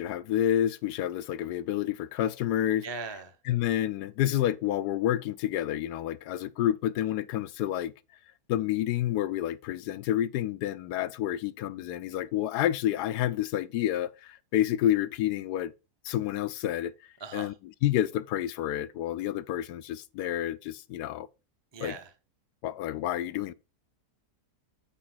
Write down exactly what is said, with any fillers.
should have this, we should have this, like, availability for customers, Yeah. and then this is, like, while we're working together, you know, like, as a group, but then when it comes to, like, the meeting where we, like, present everything, then that's where he comes in. He's like, "Well, actually, I had this idea," basically repeating what someone else said, and Uh-huh. he gets the praise for it, while the other person's just there, just, you know, like, Yeah. "Wh like, why are you doing"